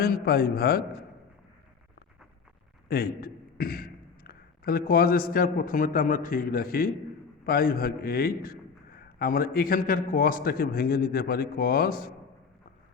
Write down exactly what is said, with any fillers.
Seven পাই ভাগ eight. তাহলে cause square প্রথমেটা আমরা ঠিক রাখি, পাই ভাগ এইট। আমরা এখানকার কসটাকে ভেঙে নিতে পারি, কস